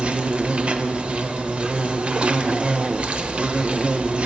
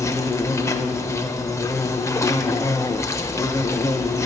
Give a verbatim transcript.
(no speech)